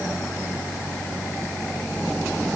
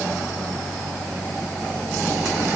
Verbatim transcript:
(no speech)